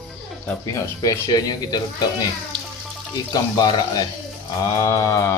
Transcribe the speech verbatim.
Tapi yang spesialnya kita letak nih ikan barak eh. Ah.